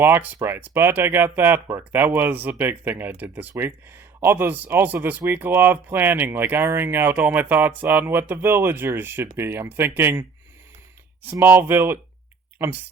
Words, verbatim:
walk sprites, but I got that work. That was a big thing I did this week. All those, also this week, a lot of planning, like ironing out all my thoughts on what the villagers should be. I'm thinking small village... I'm